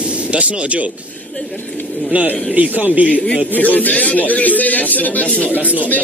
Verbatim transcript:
That's not a joke. No, you can't be uh, provoked to swat. That's not. That's not. That's not.